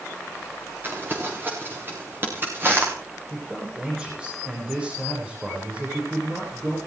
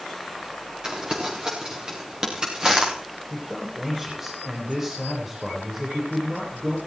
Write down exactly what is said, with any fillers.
He felt anxious, and this satisfied as if he could not go